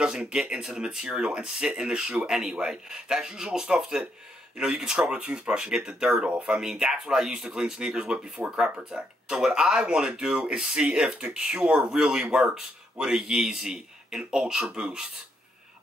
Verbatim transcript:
doesn't get into the material and sit in the shoe anyway. That's usual stuff that, you know, you can scrub with a toothbrush and get the dirt off. I mean, that's what I used to clean sneakers with before Crep Protect. So what I want to do is see if the Cure really works with a Yeezy, an Ultra Boost,